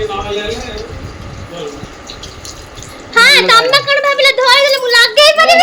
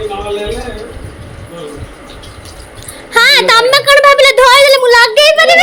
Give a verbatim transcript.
হ্যাঁ কাম না করে ভাবলে ধরে দিলে মু লাগ গই পারে